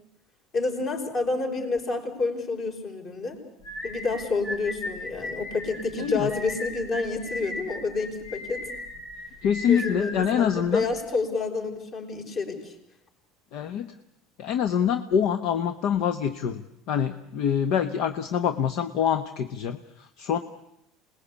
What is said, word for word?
En azından arana bir mesafe koymuş oluyorsun ürünle. Ve bir daha sorguluyorsun onu yani. O paketteki Değil mi? cazibesini birden yitiriyor değil mi? O renkli paket. Kesinlikle. Gözümün Yani en sadece azından beyaz tozlardan oluşan bir içerik. evet. Ya en azından o an almaktan vazgeçiyorum. Hani e, belki arkasına bakmasam o an tüketeceğim. Son